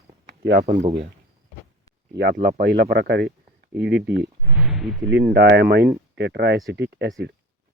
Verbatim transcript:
ते आपण बघूया. यातला पहिला प्रकार आहे E D T, ethylene diamine टेट्राएसिटिक acid.